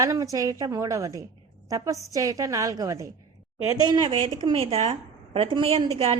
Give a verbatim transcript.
ధ్యానము చేయుట మూడవది, తపస్సు చేయుట నాలుగవది. ఏదైనా వేదిక మీద ప్రతిమయందు గాని